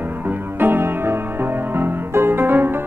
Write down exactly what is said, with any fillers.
(no speech)